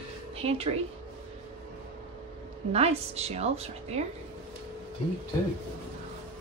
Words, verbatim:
pantry. Nice shelves right there. Deep too.